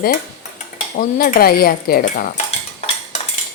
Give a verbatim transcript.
ഇത് ഒന്ന് ഡ്രൈ ആക്കി എടുക്കണം.